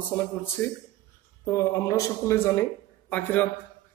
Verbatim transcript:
আলোচনা করছি। তো আমরা সকলে জানি আখিরাত